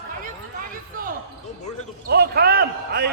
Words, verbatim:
너 뭘 해도 어 감! 아이